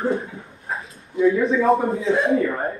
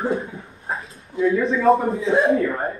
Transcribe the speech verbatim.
You're using OpenBSD, right?